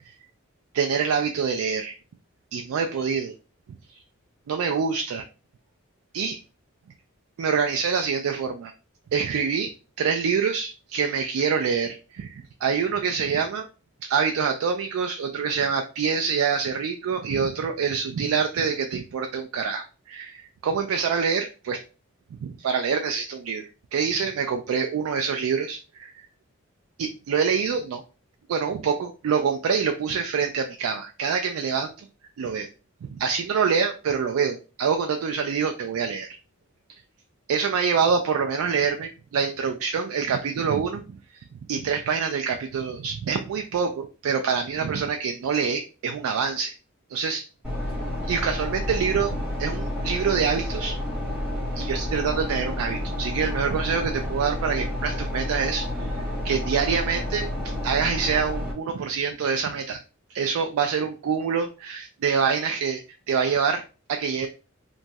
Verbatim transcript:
tener el hábito de leer y no he podido. No me gusta. Y me organicé de la siguiente forma. Escribí tres libros que me quiero leer. Hay uno que se llama Hábitos Atómicos, otro que se llama Piense y hágase rico y otro El sutil arte de que te importe un carajo. ¿Cómo empezar a leer? Pues para leer necesito un libro. ¿Qué hice? Me compré uno de esos libros. ¿Y lo he leído? No. Bueno, un poco. Lo compré y lo puse frente a mi cama. Cada que me levanto, lo veo. Así no lo lea, pero lo veo. Hago contacto visual y digo, te voy a leer. Eso me ha llevado a por lo menos leerme la introducción, el capítulo uno y tres páginas del capítulo dos. Es muy poco, pero para mí una persona que no lee es un avance. Entonces, y casualmente el libro es un libro de hábitos y yo estoy tratando de tener un hábito. Así que el mejor consejo que te puedo dar para que cumplas tus metas es que diariamente hagas y sea un uno por ciento de esa meta. Eso va a ser un cúmulo de vainas que te va a llevar a que